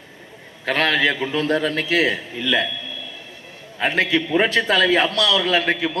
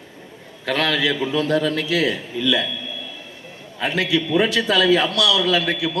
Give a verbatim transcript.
கருணாநிதியை கொண்டு வந்தார் அன்னைக்கு இல்லை. அன்னைக்கு புரட்சி தலைவி அம்மா அவர்கள் அன்றைக்கு